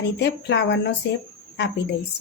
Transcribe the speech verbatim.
રીતે ફ્લાવરનો શેપ આપી દઈશું.